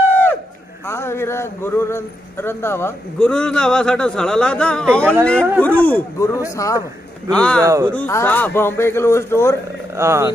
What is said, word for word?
ਆ ਵੀਰਾ ਗੁਰੂ ਰੰਧਾਵਾ ਗੁਰੂ ਰੰਧਾਵਾ ਸਾਡਾ ਸਾਲਾ ਲੱਗਦਾ ਓਨਲੀ ਗੁਰੂ ਗੁਰੂ ਸਾਹਿਬ ਗੁਰੂ ਸਾਹਿਬ ਗੁਰੂ ਸਾਹਿਬ ਬੰਬੇ ਕਲੋਜ਼ ਸਟੋਰ